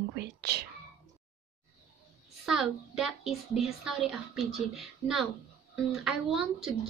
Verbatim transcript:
language. So that is the story of pigeon. Now um, I want to